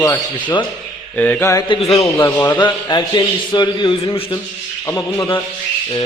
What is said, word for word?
açmışlar. E, gayet de güzel oldular bu arada. Erkeğin dişisi öyle diye üzülmüştüm. Ama bununla da e,